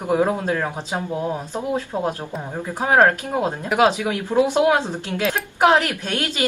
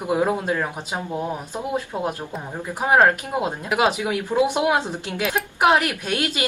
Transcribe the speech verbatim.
그거 여러분들이랑 같이 한번 써보고 싶어가지고 이렇게 카메라를 킨 거거든요. 제가 지금 이 브로우 써보면서 느낀 게 색깔이 베이지